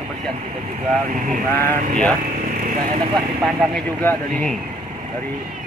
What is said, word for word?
Kebersihan kita juga, lingkungan, hmm, ya. Ya. Nah, enak lah dipandangnya juga dari hmm. dari